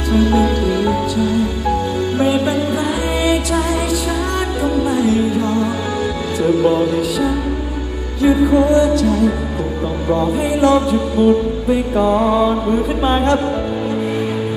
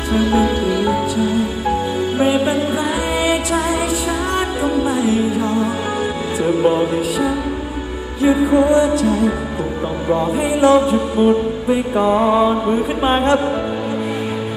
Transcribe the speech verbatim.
เธอไม่ถูกใจไม่เป็นไรใจฉันก็ไม่ยอมเธอบอกให้ฉันหยุดหัวใจคงต้องรอให้โลกหยุดหมุนไปก่อนมือขึ้นมาครับ